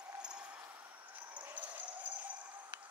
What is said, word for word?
(no speech)